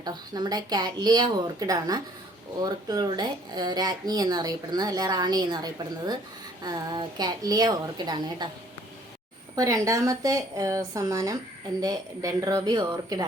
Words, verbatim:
കേട്ടോ. നമ്മുടെ കാറ്റ്ലിയ ഓർക്കിഡാണ്. ഓർക്കിഡുകളുടെ രാജ്ഞി എന്നറിയപ്പെടുന്നത്, അല്ലെ റാണി എന്നറിയപ്പെടുന്നത് കാറ്റ്ലിയ ഓർക്കിഡാണ് കേട്ടോ. അപ്പോൾ രണ്ടാമത്തെ സമ്മാനം എൻ്റെ ഡെൻഡ്രോബി ഓർക്കിഡാണ്.